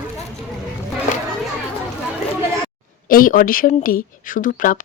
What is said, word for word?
এই অডিশনটি শুধু প্রাপ্ত